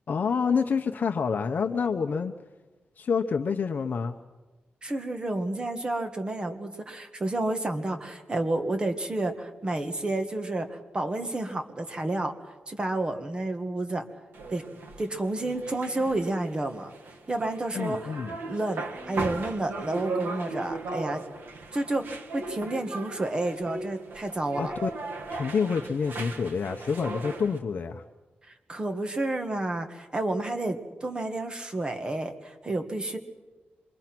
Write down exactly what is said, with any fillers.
哦，那真是太好了。然后那我们需要准备些什么吗？是是是，我们现在需要准备点物资。首先，我想到，哎，我我得去买一些就是保温性好的材料，去把我们那个屋子得得重新装修一下，你知道吗？要不然到时候嗯嗯。冷，哎呦，那冷的我估摸着，哎呀，就就会停电停水，主要这太糟哦，了。对，肯定会停电停水的呀，水管都会冻住的呀。可不是嘛，哎，我们还得多买点水，哎呦，必须。